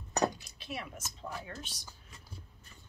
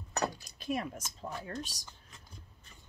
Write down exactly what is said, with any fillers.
canvas pliers.